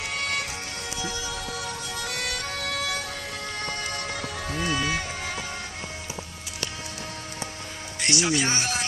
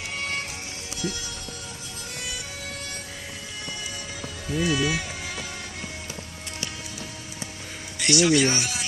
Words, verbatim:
Nereye gidiyor? Kime geliyor?